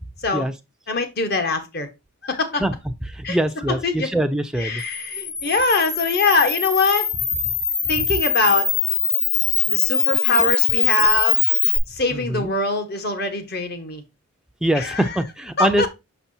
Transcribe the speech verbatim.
So Yes. I might do that after. Yes, So, yes, you yeah. should, you should. Yeah, so yeah, you know what? Thinking about the superpowers we have, saving the Mhm. world is already draining me. Yes. Honest